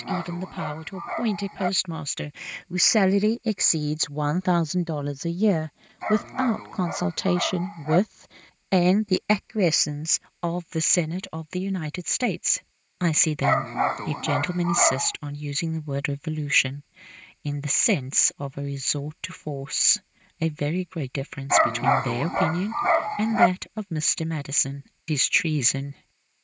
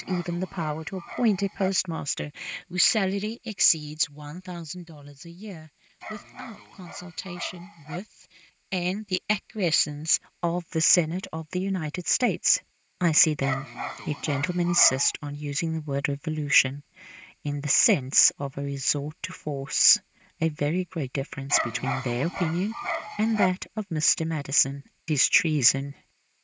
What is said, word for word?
even the power to appoint a postmaster whose salary exceeds one thousand dollars a year without consultation with and the acquiescence of the Senate of the United States. I see then, if gentlemen insist on using the word revolution in the sense of a resort to force, a very great difference between their opinion and that of Mister Madison. It is treason